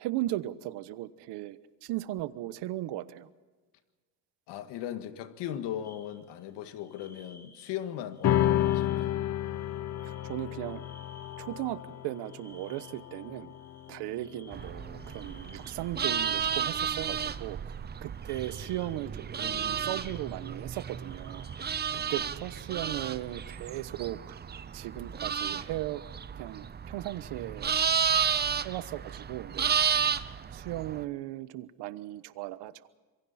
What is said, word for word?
해본 적이 없어가지고 되게 신선하고 새로운 것 같아요. 아, 이런 이제 격기 운동은 안 해보시고 그러면 수영만 하시나요? 저는 그냥 초등학교 때나 좀 어렸을 때는 달리기나 뭐 그런 육상적인 걸 조금 했었어가지고 그때 수영을 조금 서브로 많이 했었거든요. 그때부터 수영을 계속 지금까지 해 그냥 평상시에 해왔어가지고 수영을 좀 많이 좋아하죠.